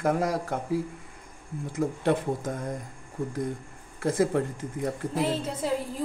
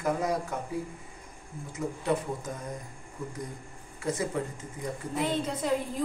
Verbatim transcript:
निकालना काफ़ी मतलब टफ होता है। खुद कैसे पढ़ती थी आप? कितने नहीं जैसे